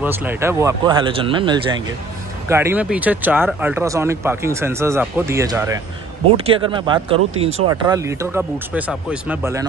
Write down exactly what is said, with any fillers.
बस लाइट है वो आपको हैलोजन में मिल जाएंगे। गाड़ी में पीछे चार अल्ट्रासोनिक पार्किंग सेंसर्स आपको दिए जा रहे हैं। बूट की अगर मैं बात करूँ, तीन सौ अठारह लीटर का बूट स्पेस आपको इसमें बलेनो